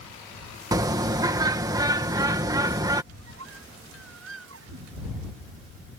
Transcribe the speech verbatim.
(no speech)